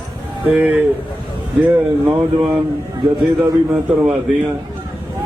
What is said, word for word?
ਤੇ ਜੇ ਨੌਜਵਾਨ ਜਥੇ ਦਾ ਵੀ ਮੈਂ ਧੰਨਵਾਦੀ ਹਾਂ।